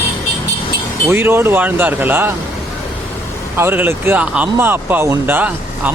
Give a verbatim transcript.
உயிரோடு வாழ்ந்தார்களா? அவர்களுக்கு அம்மா அப்பா உண்டா?